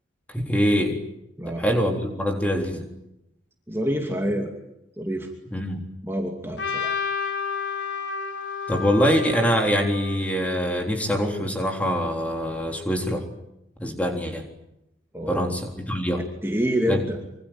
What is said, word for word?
اوكي. طب اه. حلوة المرات دي لذيذة. ظريفة هي، ظريفة. مم. ما بطال صراحة. طب والله انا يعني آه، نفسي اروح بصراحة سويسرا، اسبانيا، اوه، فرنسا، ايطاليا. التقيل انت. بجد.